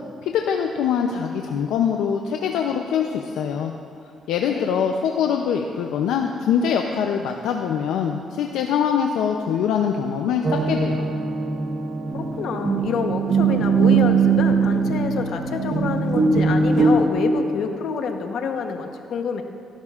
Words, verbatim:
피드백을 통한 자기 점검으로 체계적으로 키울 수 있어요. 예를 들어 소그룹을 이끌거나 중재 역할을 맡아보면 실제 상황에서 조율하는 경험을 쌓게 돼요. 그렇구나. 이런 워크숍이나 모의 연습은 단체에서 자체적으로 하는 건지 아니면 외부 교육 프로그램도 활용하는 건지 궁금해.